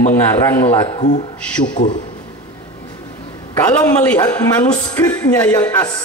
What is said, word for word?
mengarang lagu syukur. Kalau melihat manuskripnya yang asli,